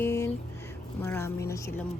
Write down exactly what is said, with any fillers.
Marami na silang